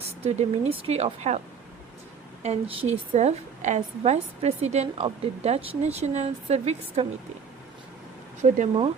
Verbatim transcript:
to the Ministry of Health, and she served as Vice President of the Dutch National Cervix Committee. Furthermore,